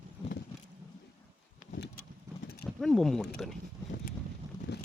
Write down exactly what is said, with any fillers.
มันบ่หมุนตัวนี้